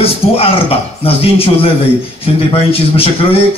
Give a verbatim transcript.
Zespół Arba. Na zdjęciu od lewej świętej pamięci Zbyszek Rojek.